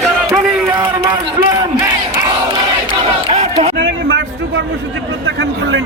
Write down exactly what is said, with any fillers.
March two কর্মসূচি প্রত্যাখ্যান করলেন